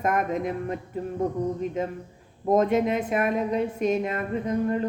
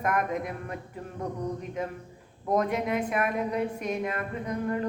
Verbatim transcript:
സാധനം മറ്റും ബഹുവിധം ഭോജനശാലകൾ സേനാഗൃഹങ്ങളും